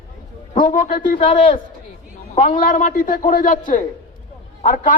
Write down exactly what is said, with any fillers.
Provocative arrest বাংলার মাটিতে করে যাচ্ছে। আর